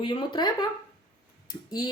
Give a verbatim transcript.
йому треба. І